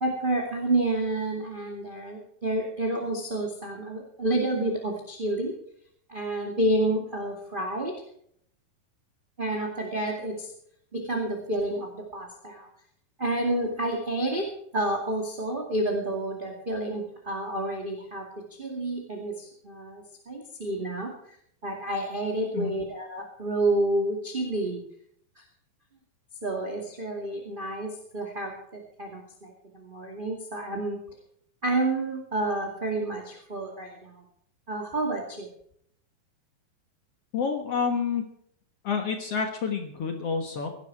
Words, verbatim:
pepper, onion, and there there there are also some a little bit of chili and being uh, fried, and after that it's become the filling of the pasta. And I ate it uh, also, even though the filling uh, already have the chili and it's uh, spicy now, but I ate it with uh, raw chili, so it's really nice to have that kind of snack in the morning. So I'm I'm uh, very much full right now. Uh, how about you? Well, um, uh, it's actually good also